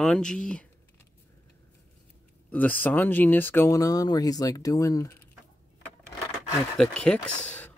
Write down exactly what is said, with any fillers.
Sanji, the Sanji-ness going on where he's like doing like the kicks